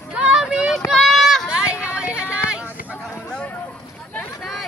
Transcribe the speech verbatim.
Go, Mika!